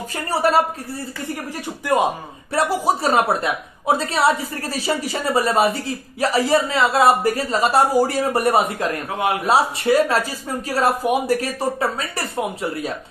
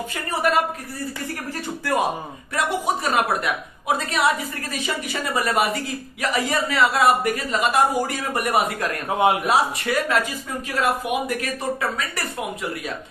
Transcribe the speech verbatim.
Option नहीं होता ना, आप किसी, किसी के पीछे छुपते हो आप, फिर आपको खुद करना पड़ता है। और देखिए आज जिस तरीके से ईशान किशन ने बल्लेबाजी की या अय्यर ने, अगर आप देखें लगातार वो ओडीआई में बल्लेबाजी कर रहे हैं, लास्ट छह मैचेस में उनकी अगर आप फॉर्म देखें तो ट्रेमेंडस फॉर्म चल रही है।